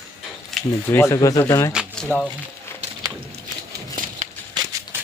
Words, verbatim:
જોઈ શકો છો તમે